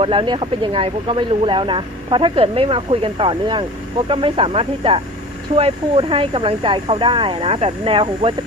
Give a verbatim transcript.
แล้วเนี่ยเขาเป็นยังไงพวกก็ไม่รู้แล้วนะเพราะถ้าเกิดไม่มาคุยกันต่อเนื่องพวกก็ไม่สามารถที่จะช่วยพูดให้กำลังใจเขาได้นะแต่แนวของพวกจะ